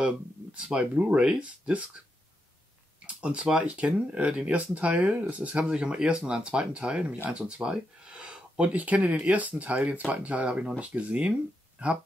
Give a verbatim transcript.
äh, zwei Blu-rays, Disc. Und zwar, ich kenne äh, den ersten Teil, es, es handelt sich um den ersten und einen zweiten Teil, nämlich eins und zwei. Und ich kenne den ersten Teil, den zweiten Teil habe ich noch nicht gesehen. Habe